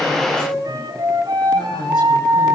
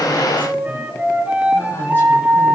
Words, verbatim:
(no speech)